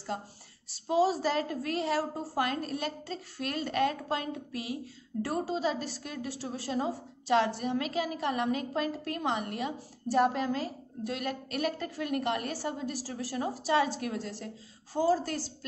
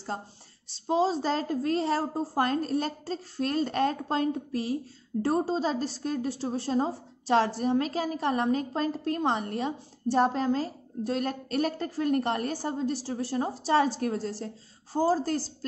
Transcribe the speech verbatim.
का। Suppose that we have to find electric field at point P due to the discrete distribution of charges। हमें क्या निकालना, हमने एक पॉइंट P मान लिया जहाँ पे हमें जो इलेक्ट्रिक फील्ड निकाली है सब डिस्ट्रीब्यूशन ऑफ चार्ज की वजह से। For this